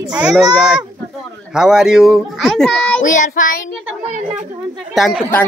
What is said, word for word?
Hello guys, how are you? We are fine. Thank you.